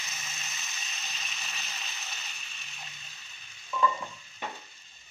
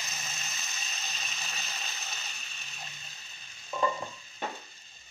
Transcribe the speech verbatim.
(no speech)